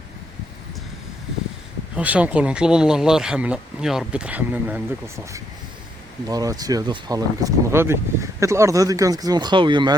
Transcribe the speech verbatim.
واش نقول؟ نطلبوا من الله الله يرحمنا يا ربي ترحمنا من عندك وصافي. دار هادشي هذا سبحان الله. كتكون غادي حيت الارض هذه كانت كتكون خاويه مع